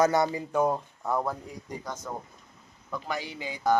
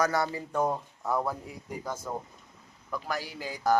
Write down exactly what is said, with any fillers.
namin to uh, one eighty kaso pag mainit uh,